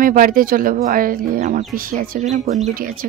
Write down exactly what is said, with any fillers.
আমি বাড়িতে চলে যাবো। আর আমার পিসি আছে, এখানে বোন বিটি আছে।